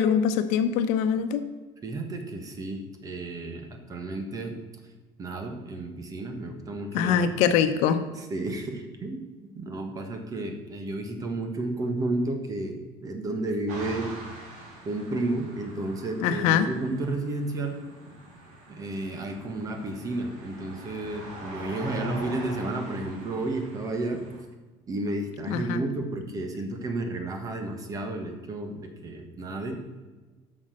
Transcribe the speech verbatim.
¿Algún pasatiempo últimamente? Fíjate que sí, eh, actualmente nado en piscina, me gusta mucho. Ay, qué rico. Sí, no, pasa que eh, yo visito mucho un conjunto que es donde vive un primo, entonces en ese Ajá. conjunto residencial eh, hay como una piscina, entonces yo llego allá los fines de semana, por ejemplo, hoy estaba allá y me distraje Ajá. mucho porque siento que me relaja demasiado el hecho de que nade.